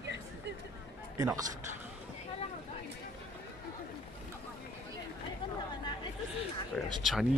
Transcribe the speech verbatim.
in Oxford. There's Chinese